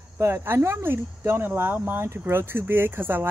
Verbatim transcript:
But I normally don't allow mine to grow too big because I like